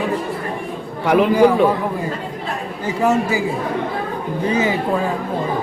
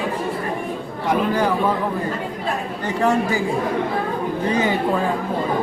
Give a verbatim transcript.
কারণ এখান থেকে বিয়ে করার পর